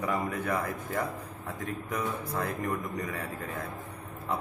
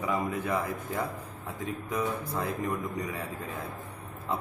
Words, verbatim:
रामले ज्या आहेत त्या अतिरिक्त सहाय्यक निवडणूक निर्णय अधिकारी आहेत।